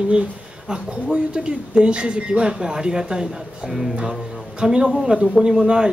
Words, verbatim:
にあこういう時電子書籍はやっぱりありがたいなって、うん、なるほど。紙の本がどこにもない